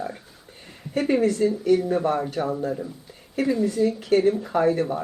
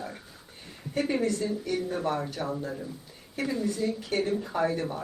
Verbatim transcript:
Hepimizin ilmi var canlarım. Hepimizin kerim kaydı var.